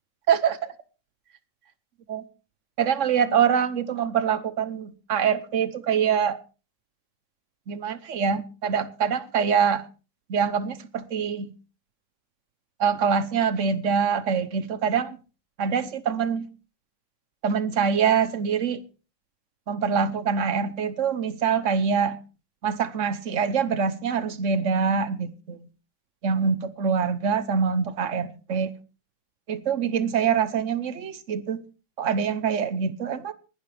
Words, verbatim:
Iya. Kadang ngelihat orang gitu memperlakukan A-R-T itu kayak gimana ya, kadang-kadang kayak dianggapnya seperti eee, kelasnya beda kayak gitu. Kadang ada sih temen temen saya sendiri memperlakukan A-R-T itu misal kayak masak nasi aja berasnya harus beda gitu. Yang untuk keluarga sama untuk A-R-T. Itu bikin saya rasanya miris gitu, kok ada yang kayak gitu, emang